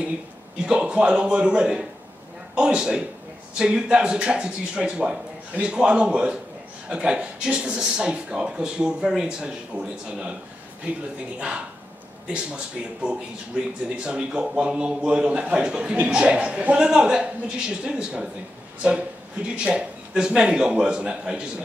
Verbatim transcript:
You, you've got quite a long word already? Yeah. Honestly? Yes. So you, that was attracted to you straight away? Yes. And it's quite a long word? Yes. Okay, just as a safeguard, because you're a very intelligent audience, I know, people are thinking, ah, this must be a book he's rigged and it's only got one long word on that page, but can you check? Well, no, no, that magicians do this kind of thing. So, could you check? There's many long words on that page, isn't there?